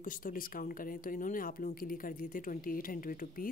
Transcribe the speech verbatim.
कुछ तो डिस्काउंट करें, तो इन्होंने आप लोगों के लिए कर दिए थे ट्वेंटी एट हंड्रेड रुपीज़।